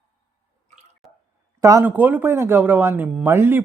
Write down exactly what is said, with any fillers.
తాను కోల్పోయిన గౌరవాన్ని మళ్ళీ